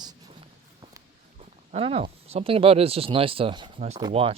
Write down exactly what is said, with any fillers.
I don't know. Something about it is just nice to nice to watch.